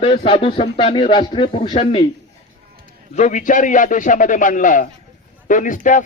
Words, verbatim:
साधू संतांनी, राष्ट्रीय पुरुषांनी जो विचार या देशामध्ये मांडला तो नुसत्या